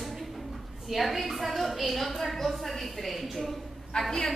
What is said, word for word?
Si ha pensado en otra cosa diferente. Aquí